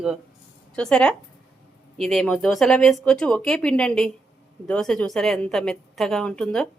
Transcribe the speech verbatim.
చూసారా, ఇదేమో దోశలా వేసుకోవచ్చు. ఒకే పిండి అండి. దోశ చూసారా ఎంత మెత్తగా ఉంటుందో.